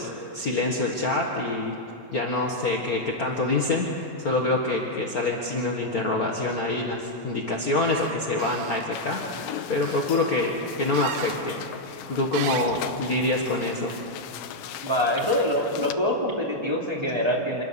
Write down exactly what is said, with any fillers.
silencio el chat y ya no sé qué, qué tanto dicen. Solo veo que, que salen signos de interrogación ahí en las indicaciones o que se van a F K, pero procuro que, que no me afecte. ¿Tú cómo lidias con eso? Va, eso de los, los juegos competitivos en general tienen